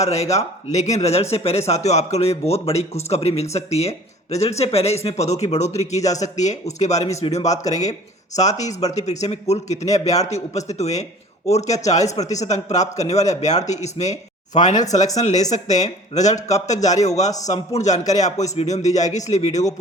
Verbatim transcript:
रहेगा, लेकिन रिजल्ट से पहले साथियों आपके लिए बहुत बड़ी खुशखबरी मिल सकती है। रिजल्ट से पहले इसमें पदों की बढ़ोतरी की जा सकती है, उसके बारे में इस वीडियो में बात करेंगे। साथ ही इस भर्ती परीक्षा में कुल कितने अभ्यर्थी उपस्थित हुए और क्या चालीस प्रतिशत अंक प्राप्त करने वाले अभ्यर्थी इसमें फाइनल सिलेक्शन ले सकते हैं, रिजल्ट कब तक जारी होगा, संपूर्ण जानकारी आपको इस वीडियो में दी जाएगी, इसलिए वीडियो को